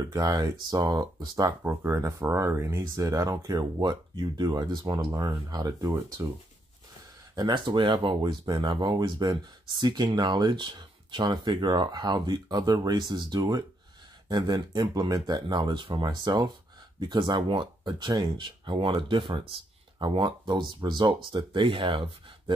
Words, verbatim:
The guy saw the stockbroker in a Ferrari and he said, I don't care what you do. I just want to learn how to do it too. And that's the way I've always been. I've always been seeking knowledge, trying to figure out how the other races do it, and then implement that knowledge for myself because I want a change. I want a difference. I want those results that they have that